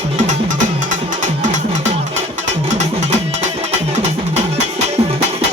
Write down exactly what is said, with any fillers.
(no speech)